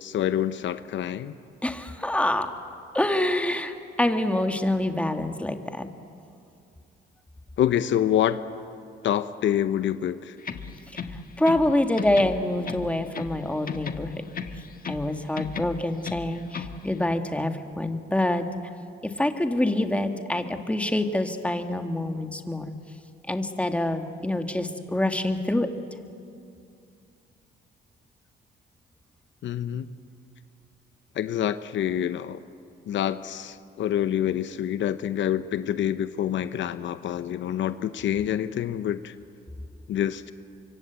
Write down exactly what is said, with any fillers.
so I don't start crying. I'm emotionally balanced like that. Okay, so what tough day would you pick? Probably the day I moved away from my old neighborhood. I was heartbroken saying goodbye to everyone, but if I could relive it, I'd appreciate those final moments more instead of, you know, just rushing through it. Hmm. Exactly, you know, that's really very sweet. I think I would pick the day before my grandma passed, you know, not to change anything, but just